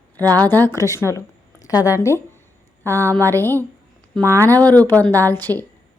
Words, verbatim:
రాధాకృష్ణులు కదండి. మరి మానవ రూపం దాల్చి